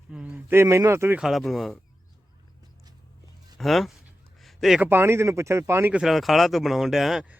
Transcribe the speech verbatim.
ਤੇ ਮੈਨੂੰ ਤੂੰ ਵੀ ਖਾਲਾ ਬਣਵਾ ਹਾਂ। ਤੇ ਇੱਕ ਪਾਣੀ ਤੈਨੂੰ ਪੁੱਛਿਆ ਵੀ ਪਾਣੀ ਕਿਸ ਤਰ੍ਹਾਂ ਖਾਲਾ ਤੂੰ ਬਣਾਉਣ ਡਿਆ